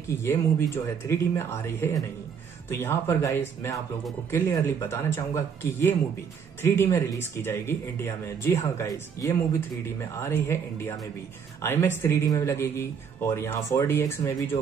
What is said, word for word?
कि ये मूवी जो है थ्री डी में आ रही है या नहीं। तो यहाँ पर गाइस मैं आप लोगों को क्लियरली बताना चाहूंगा कि ये मूवी थ्री डी में रिलीज की जाएगी इंडिया में। जी हाँ गाइस, ये मूवी थ्री डी में आ रही है इंडिया में भी, आई मैक्स थ्री डी में भी लगेगी और यहाँ फोर डी एक्स में भी जो